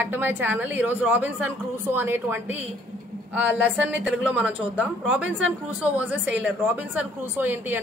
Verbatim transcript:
Back to my channel. ఈ రోజు Robinson Crusoe అనేటువంటి లెసన్ ని తెలుగులో మనం చూద్దాం. Robinson Crusoe was a sailor. Robinson Crusoe ఏంటి